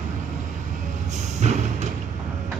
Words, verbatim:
(no speech)